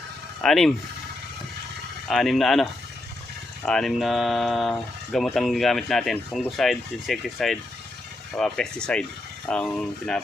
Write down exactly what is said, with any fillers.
Anim. Anim na ano. Anim na gamot ang gamit natin. Fungicide, insecticide, pesticide ang pinap